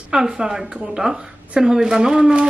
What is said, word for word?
alfagroddar. Sen har vi bananer